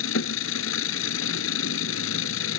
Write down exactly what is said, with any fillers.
(no speech)